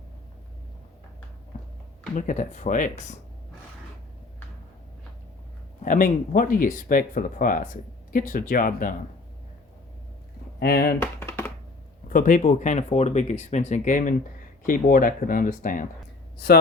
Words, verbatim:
Look at that flex. I mean, what do you expect for the price? It gets the job done. And for people who can't afford a big expensive gaming keyboard, I could understand.